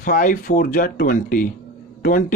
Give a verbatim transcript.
five four जा twenty, twenty